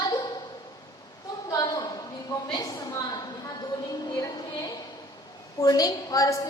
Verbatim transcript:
अब तुम दोनों लिंगों में समान, यहाँ दो लिंग दे रखे हैं, पुल्लिंग और